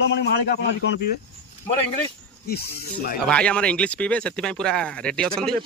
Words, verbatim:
महालिका कौन पीबे more English भाई हमारे इंग्लिश पीबे से पूरा रेडी अच्छा।